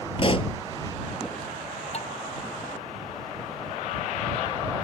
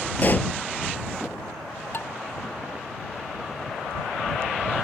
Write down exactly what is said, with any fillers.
(no speech)